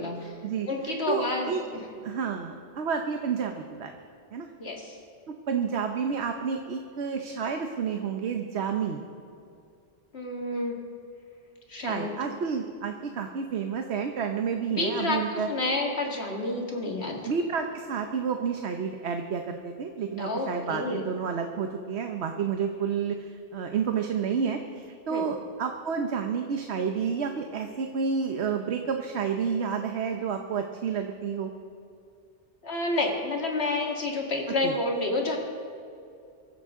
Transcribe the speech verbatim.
जी, उनकी तो तो आवाज़ एक हाँ, अब आती है पंजाबी की बारी, है ना? यस। तो पंजाबी में आपने एक शायर सुने होंगे जानी, हुँ, शायद शायद आजकल आजकल काफ़ी फ़ेमस हैं, ट्रेंड में भी बी हैं, अभी प्राक तो उनका सुना है पर जानी तो नहीं याद। बी प्राक के साथ ही वो अपनी शायरी ऐड किया करते थे, लेकिन अब शायद ओके। बाद में दोनों अलग हो चुके हैं, बाकी मुझे फुल अ, इन्फॉर्मेशन नहीं है। तो हुँ, आपको जानी की शायरी या फिर ऐसी कोई अ, ब्रेकअप शायरी याद है जो आपको अच्छी लगती हो? अ, नहीं मतलब मैं इन चीज़ों पे इतना ओके। इन्वॉल्व नहीं हूँ, जब